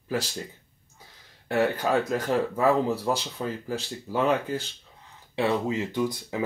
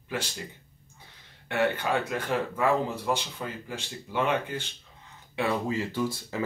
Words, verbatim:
plastic. Uh, ik ga uitleggen waarom het wassen van je plastic belangrijk is, uh, hoe je het doet en